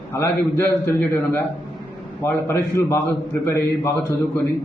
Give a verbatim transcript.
అలాగే విద్యార్థులు తెలియజేయడం వాళ్ళ పరీక్షలు బాగా ప్రిపేర్ అయ్యి బాగా చదువుకొని